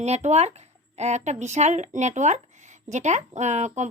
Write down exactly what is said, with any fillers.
network, একটা বিশাল network যেটা